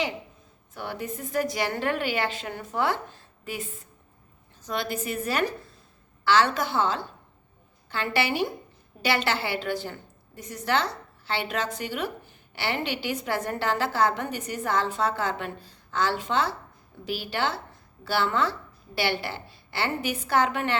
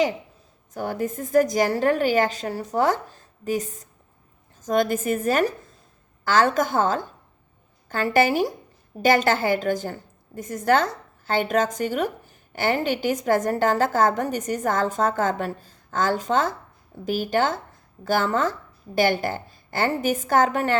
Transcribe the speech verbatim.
Okay. So this is the general reaction for this. So this is an alcohol containing delta hydrogen. This is the hydroxy group and it is present on the carbon. This is alpha carbon. Alpha, beta, gamma, delta. And this carbon